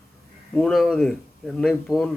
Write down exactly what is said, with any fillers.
மூணாவது என்னை போன்ற